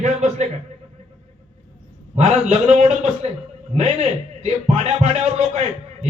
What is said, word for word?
खेळत बसले का महाराज? लग्न मोडत बसले? नाही नाही, ते पाड्या पाड्यावर लोक आहेत.